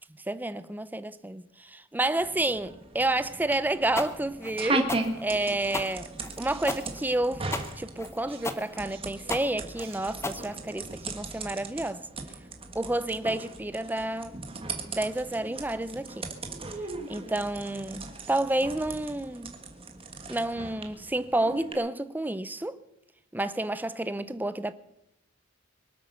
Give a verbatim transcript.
Pra você vê, né, como eu sei das coisas. Mas assim, eu acho que seria legal tu vir. Ai, tem. É, uma coisa que eu, tipo, quando vir pra cá, né, pensei é que, nossa, os churrascaristas aqui vão ser maravilhosos. O Rosinho da Edipira dá dez a zero em vários daqui. Então, talvez não, não se empolgue tanto com isso. Mas tem uma churrascaria muito boa que dá